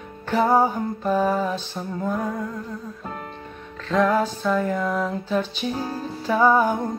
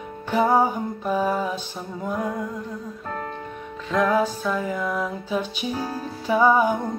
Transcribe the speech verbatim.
Kau hempas semua rasa yang tercipta